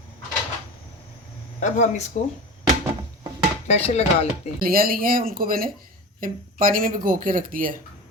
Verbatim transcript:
अब हम इसको प्रेशर लगा लेते हैं। लिया लिए हैं उनको मैंने पानी में भिगो के रख दिया है।